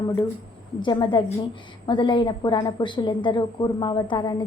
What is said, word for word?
రాముడు, జమదగ్ని మొదలైన పురాణ పురుషులెందరో కూర్మావతారాన్ని